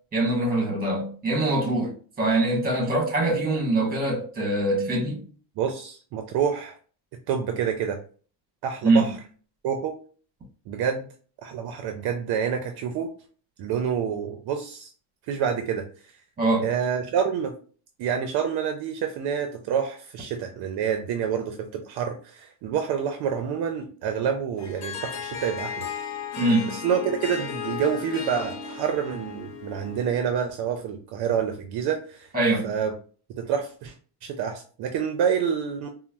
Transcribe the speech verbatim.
يا ابني نروح الغردقه يا اما مطروح. فيعني انت انت رحت حاجه فيهم لو كده ت- تفيدني. بص، مطروح التوب كده كده، احلى امم. بحر روحه بجد. احلى بحر بجد عينك هتشوفه، لونه، بص مفيش بعد كده. اه. آه شرم، يعني شرم انا دي شايف ان هي تتراح في الشتاء، لان هي الدنيا برضه فيها بتبقى حر. البحر الاحمر عموما اغلبه يعني يتراح في الشتاء يبقى احلى. بس ان امم. هو كده كده الجو فيه بيبقى حر من من عندنا هنا بقى، سواء في القاهرة ولا في الجيزة. ايوه. فبتتراح في الشتاء احسن، لكن باقي